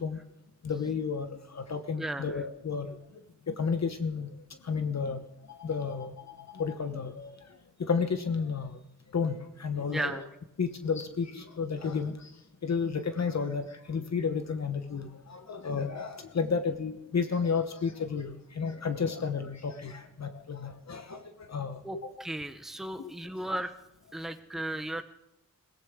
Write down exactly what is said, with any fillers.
tone, the way you are uh, talking, the Yeah. way your your communication. I mean the the what do you call the your communication uh, tone and all of it. Yeah. Speech, the speech that you're giving, it'll recognize all that. It'll feed everything, and it'll uh, like that. It'll based on your speech, it'll you know adjust and it'll talk to you back like that. Uh, Okay, so you are like uh, you're